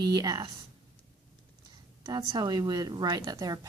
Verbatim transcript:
B F. That's how we would write that they're